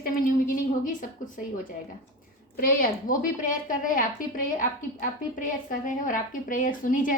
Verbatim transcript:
में new beginning होगी, सब कुछ सही हो जाएगा। प्रेयर, वो भी प्रेयर कर रहे हैं, आप भी प्रेयर आपकी आप भी प्रेयर कर रहे हैं और आपकी प्रेयर सुनी जाए।